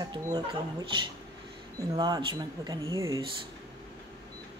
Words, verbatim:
have to work on which enlargement we're going to use.